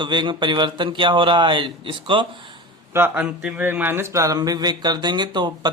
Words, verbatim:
तो वेग में परिवर्तन क्या हो रहा है, इसको अंतिम वेग माइनस प्रारंभिक वेग कर देंगे तो